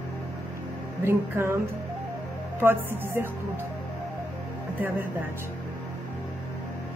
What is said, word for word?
Brincando, pode-se dizer tudo, até a verdade.